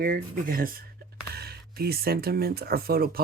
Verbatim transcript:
weird because these sentiments are photo